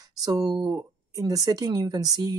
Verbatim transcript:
So in the setting, you can see